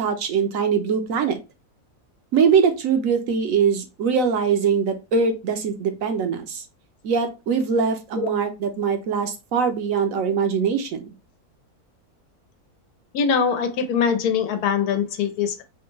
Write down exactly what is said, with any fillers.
touch in Tiny Blue Planet. Maybe the true beauty is realizing that Earth doesn't depend on us, yet we've left a mark that might last far beyond our imagination. You know, I keep imagining abandoned cities